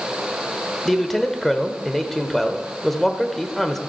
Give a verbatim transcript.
The lieutenant colonel, in eighteen twelve, was Walker Keith Armistead.